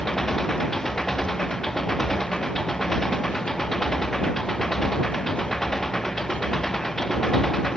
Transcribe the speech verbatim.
(no speech)